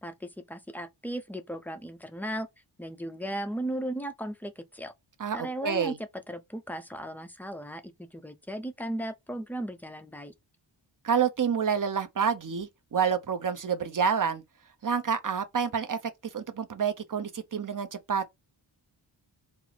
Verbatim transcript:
partisipasi aktif di program internal, dan juga menurunnya konflik kecil. Ah, Karyawan yang oke. cepat terbuka soal masalah itu juga jadi tanda program berjalan baik. Kalau tim mulai lelah lagi, walau program sudah berjalan, langkah apa yang paling efektif untuk memperbaiki kondisi tim dengan cepat?